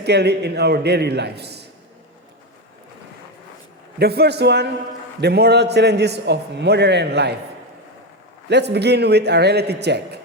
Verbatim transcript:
practically in our daily lives. The first one, the moral challenges of modern life. Let's begin with a reality check.